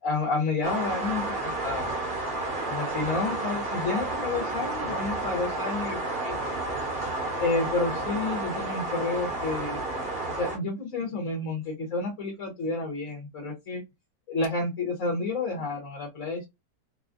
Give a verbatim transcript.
Ang ano yan, ano, ah, ano sino? Si Jennifer Lozano, Jennifer Lozano, eh, pero sí, yo también creo que, o sea, yo puse eso mismo, aunque quizá una película estuviera bien, pero es que la cantidad, o sea, ¿dónde ellos lo dejaron? A la playa,